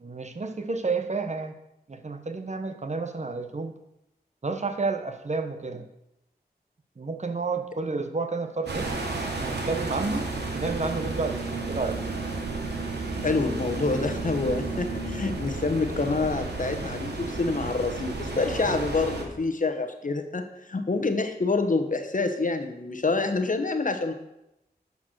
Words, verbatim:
مش ناس كتير شايفاها يعني. احنا محتاجين نعمل قناة مثلا على اليوتيوب نرشح فيها الأفلام وكده. ممكن نقعد كل أسبوع كده نختار فيلم ونتكلم عنه ونعمل عنه فيديو على اليوتيوب، إيه رأيك؟ حلو الموضوع ده ونسمي القناة بتاعتنا على اليوتيوب سينما على الرصيف، ستايل شعبي برضه فيه شغف كده. ممكن نحكي برضه بإحساس يعني، مش ه- احنا مش هنعمل عشان